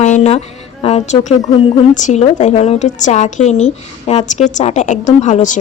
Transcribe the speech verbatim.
হয় না, চোখে ঘুম ঘুম ছিল, তাই ভাবলাম একটু চা খেয়ে নিই। আজকের চাটা একদম ভালো ছিল।